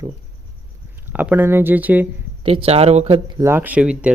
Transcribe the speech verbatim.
આપણને જે છે તે ચાર વખત લાગશે વિદ્યાર્થી